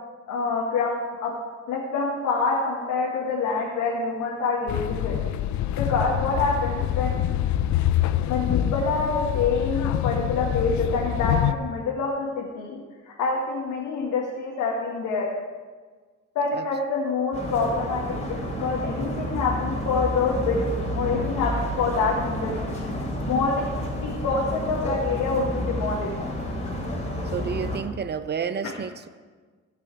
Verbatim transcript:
uh, from up, like from far compared to the land where humans are using it. Because what happens when when people are staying in particular places and that's in middle of the city, I have seen many industries have been there. So I think that's the most problematic thing because anything happens for those buildings or anything happens for that building, more like fifty percent of that area would be demolished. So, do you think an awareness needs to